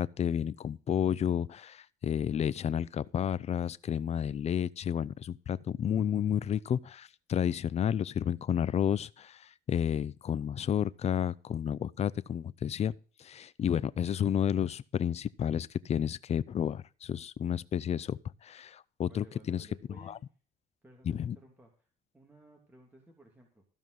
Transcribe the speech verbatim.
viene con pollo, eh, le echan alcaparras, crema de leche, bueno, es un plato muy, muy, muy rico, tradicional, lo sirven con arroz, eh, con mazorca, con aguacate, como te decía. Y bueno, ese es uno de los principales que tienes que probar. Eso es una especie de sopa. Otro Vale, que vale, tienes que oye, probar, y, perdón que te dime, interrumpa. Una pregunta es que, por ejemplo,